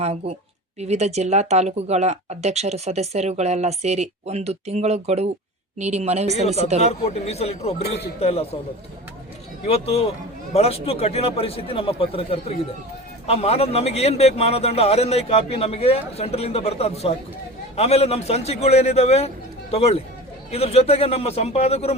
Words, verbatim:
ಹಾಗೂ ವಿವಿಧ ಜಿಲ್ಲಾ ತಾಲೂಕುಗಳ ಅಧ್ಯಕ್ಷರು ಸದಸ್ಯರುಗಳೆಲ್ಲ ಸೇರಿ ಒಂದು ತಿಂಗಳ ಗಡುವು ನೀಡಿ ಮನವಿ ಸಲ್ಲಿಸಿದರು. ಕೋಟಿ ಮೀಸಲಿಟ್ಟರು ಒಬ್ಬರಿಗೂ ಸಿಗ್ತಾ ಇಲ್ಲ ಸವಲತ್ತು. ಇವತ್ತು ಬಹಳಷ್ಟು ಕಠಿಣ ಪರಿಸ್ಥಿತಿ ನಮ್ಮ ಪತ್ರಕರ್ತರಿಗಿದೆ. ಆ ಮಾನದ ನಮಗೆ ಏನು ಬೇಕು ಮಾನದಂಡ ಆರ್ ಎನ್ ಐ ಕಾಪಿ ನಮಗೆ ಸೆಂಟ್ರಲಿಂದ ಬರ್ತಾ ಅದು ಸಾಕು. ಆಮೇಲೆ ನಮ್ಮ ಸಂಚಿಕೆಗಳು ಏನಿದಾವೆ ತಗೊಳ್ಳಿ. ಇದ್ರ ಜೊತೆಗೆ ನಮ್ಮ ಸಂಪಾದಕರು